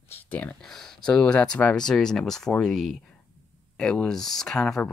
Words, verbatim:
Damn it. So it was at Survivor Series, and it was for the... It was kind of for